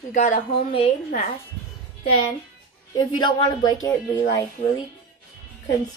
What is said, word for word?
we got a homemade mask. Then, if you don't want to break it, we like really concerned.